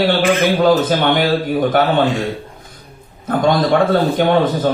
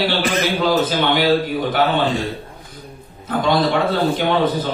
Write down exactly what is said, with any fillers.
எங்களுக்குள்ள பெண் குல ஒரு விஷயம் அமைகிறதுக்கு ஒரு காரணமா இருந்தது. அப்புறம் அந்த படத்துல முக்கியமான ஒரு விஷயம்